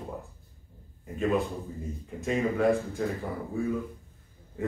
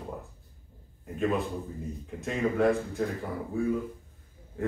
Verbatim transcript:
for us and give us what we need. Continue to bless Lieutenant Colonel Wheeler.